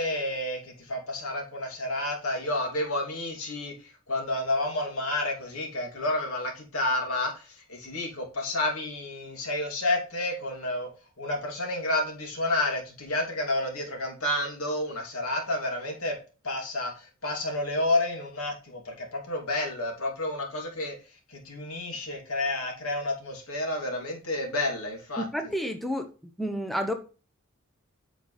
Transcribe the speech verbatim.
che ti fa passare anche una serata. Io avevo amici quando andavamo al mare così, che anche loro avevano la chitarra, e ti dico, passavi in sei o sette con una persona in grado di suonare e tutti gli altri che andavano dietro cantando, una serata veramente passa, passano le ore in un attimo, perché è proprio bello, è proprio una cosa che, che ti unisce, crea, crea un'atmosfera veramente bella, infatti. Infatti tu mh, adoperi